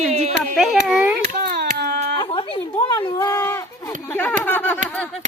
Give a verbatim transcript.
Chị cà phê à? Hỏi gì tôi là nữa.